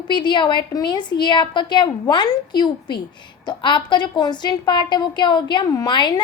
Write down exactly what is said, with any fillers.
QP दिया हुआ है, इट मीन्स ये आपका क्या है वन क्यूपी। तो आपका जो कांस्टेंट पार्ट है वो क्या हो गया माइनस